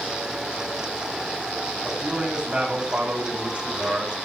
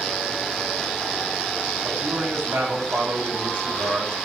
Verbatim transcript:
A few in this level followed in which regard